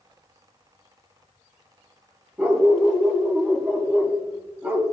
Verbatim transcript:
(no speech)